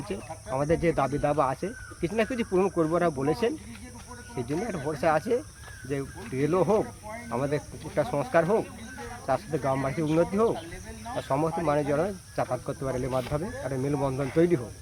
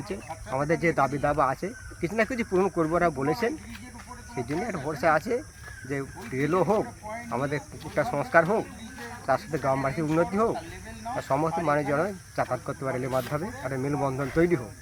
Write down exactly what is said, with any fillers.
হচ্ছে আমাদের যে দাবি দাবা আছে কিছু না কিছু পূরণ করবো ওরা বলেছেন, সেই জন্য একটা ভরসা আছে যে রেলও হোক, আমাদের পুকুরটা সংস্কার হোক, তার সাথে গ্রামবাসীর উন্নতি হোক, আর সমস্ত মানুষজন যাতায়াত করতে পারে রেলের মাধ্যমে, একটা মেলবন্ধন তৈরি হোক।